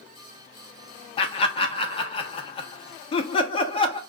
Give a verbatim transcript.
(no speech)